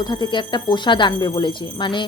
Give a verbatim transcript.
কোথা থেকে একটা প্রসাদ আনবে বলেছে, মানে